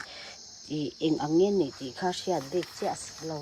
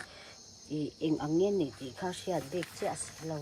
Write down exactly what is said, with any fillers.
thì in ang nhiên này thì khá xe biết chết lâu